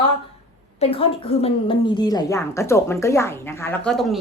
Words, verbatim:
ก็เป็นข้อดีคือมันมันมีดีหลายอย่างกระจกมันก็ใหญ่นะคะแล้วก็ตรงนี้